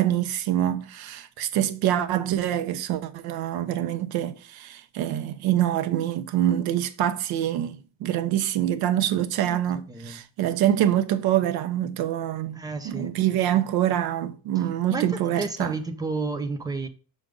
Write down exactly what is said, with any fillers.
lontanissimo, queste spiagge che sono veramente eh, enormi, con degli spazi grandissimi che danno sull'oceano Ok. e la gente è molto povera, molto, Eh sì. vive ancora mm, Ma molto in te, te stavi povertà. tipo in quei